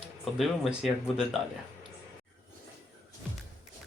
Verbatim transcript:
Подивимося, як буде далі.